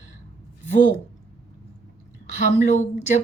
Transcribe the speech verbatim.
वो हम लोग जब